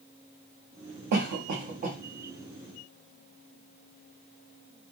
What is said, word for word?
(no speech)